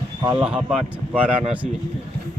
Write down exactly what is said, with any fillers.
Allahabad, Varanasi.